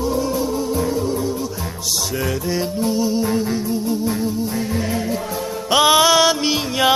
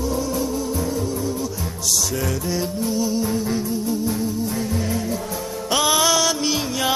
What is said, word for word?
sereno. A minha